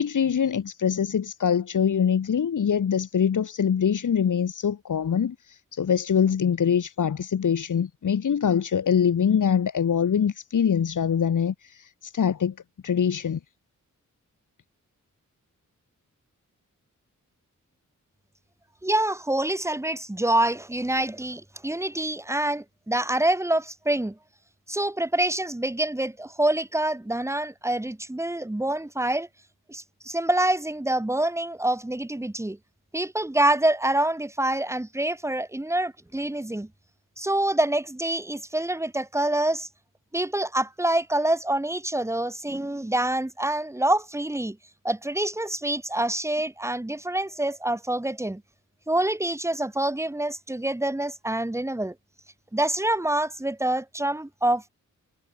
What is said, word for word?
Each region expresses its culture uniquely, yet the spirit of celebration remains so common. So, festivals encourage participation, making culture a living and evolving experience rather than a static tradition. Yeah, Holi celebrates joy, unity, unity, and the arrival of spring. So preparations begin with Holika Danan, a ritual bonfire s- symbolizing the burning of negativity. People gather around the fire and pray for inner cleansing. So the next day is filled with the colors. People apply colors on each other, sing, dance, and laugh freely. Uh, traditional sweets are shared and differences are forgotten. Holy teaches of forgiveness, togetherness, and renewal. Dasara marks with a trump of